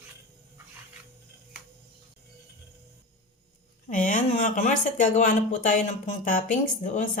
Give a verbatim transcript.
Ayan mga kamars, at gagawa na po tayo ng pong toppings doon sa